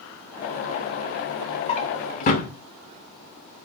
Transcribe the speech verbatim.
(no speech)